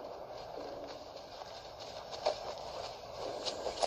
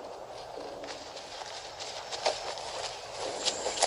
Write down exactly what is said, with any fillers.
(no speech)